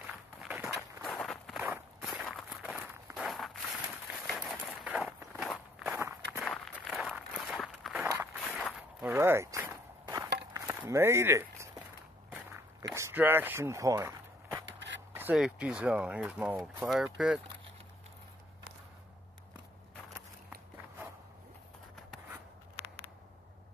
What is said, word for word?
All right, made it. Extraction point, safety zone. Here's my old fire pit.